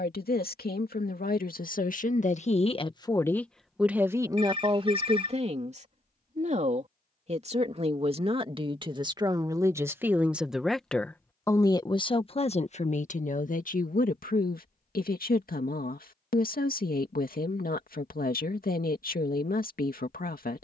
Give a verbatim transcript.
To this came from the writer's assertion that he, at forty, would have eaten up all his good things. No, it certainly was not due to the strong religious feelings of the rector. Only it was so pleasant for me to know that you would approve if it should come off. To associate with him, not for pleasure, then it surely must be for profit.